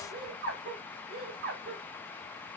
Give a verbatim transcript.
(no speech)